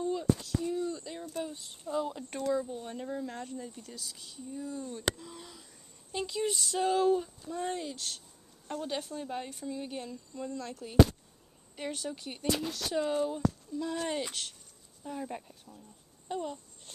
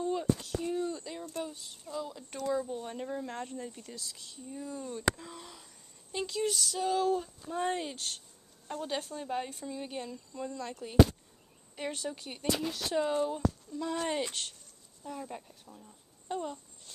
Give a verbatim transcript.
So cute. They were both so adorable. I never imagined they'd be this cute. Thank you so much. I will definitely buy you from you again, more than likely. They're so cute. Thank you so much. Oh, her backpack's falling off. Oh well.